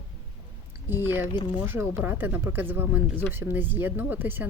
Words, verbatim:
І він може обрати, наприклад, з вами зовсім не з'єднуватися,